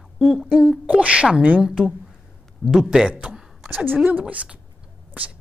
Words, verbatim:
um encoxamento do teto. Você vai dizer, Leandro, mas